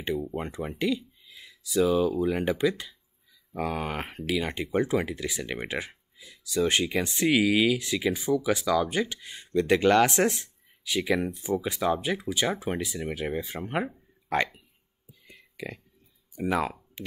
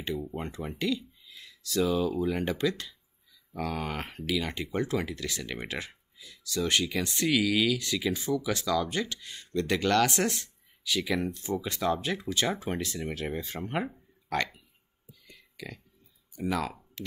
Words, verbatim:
to one twenty. So we'll end up with uh, d naught equal twenty-three centimeter. So she can see, she can focus the object with the glasses. She can focus the object which are twenty centimeter away from her eye. Okay. Now